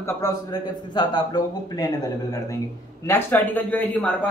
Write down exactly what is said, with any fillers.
कपड़ा उस तरह के साथ आप लोगों को प्लेन अवेलेबल कर देंगे। नेक्स्ट आर्टिकल जो है जी हमारे पास